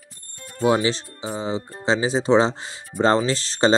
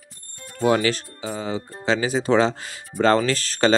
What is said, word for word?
varnish करने से थोड़ा ब्राउनिश कलर